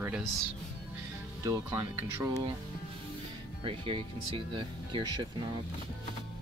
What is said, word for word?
it is. Dual climate control. Right here you can see the gear shift knob.